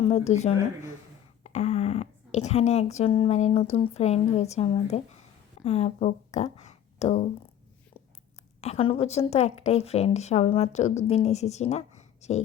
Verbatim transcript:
আমরা দুজনে। এখানে একজন মানে নতুন ফ্রেন্ড হয়েছে আমাদের, প্রজ্ঞা। তো এখনও পর্যন্ত একটাই ফ্রেন্ড, সবেমাত্র দুদিন এসেছি না, সেই